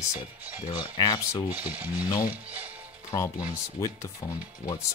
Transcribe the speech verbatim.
said, there are absolutely no problems with the phone whatsoever.